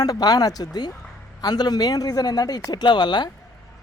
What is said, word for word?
అంటే బాగా నచ్చుద్ది. అందులో మెయిన్ రీజన్ ఏంటంటే ఈ చెట్ల వల్ల.